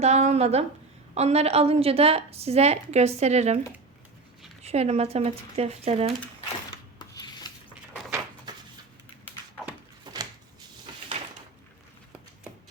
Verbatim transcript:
daha almadım. Onları alınca da size gösteririm. Şöyle matematik defteri.